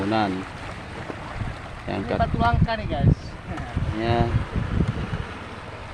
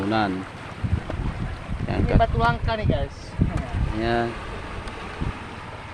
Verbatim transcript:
Unan. Yan, batuang ka ni guys. Yan.